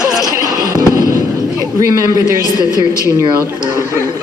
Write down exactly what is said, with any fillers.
Remember, there's the thirteen-year-old girl here.